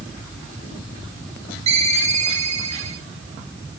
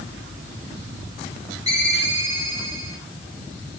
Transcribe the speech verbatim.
(no speech)